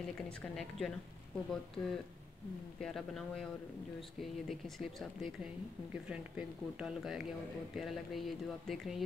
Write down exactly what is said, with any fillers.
लेकिन इसका नेक जो है ना वो बहुत प्यारा बना हुआ है। और जो इसके ये देखें स्लिप्स आप देख रहे हैं, उनके फ्रंट पे गोटा लगाया गया और बहुत प्यारा लग रहा है। ये जो आप देख रहे हैं ये